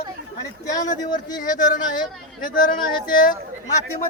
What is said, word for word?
आणि त्या नदीवरती हे धरण आहे. हे धरण आहे ते मातीमध्ये